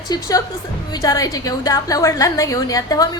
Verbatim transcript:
शिक्षक विचारायचे की उद्या आपल्या वडिलांना घेऊन या, तेव्हा मी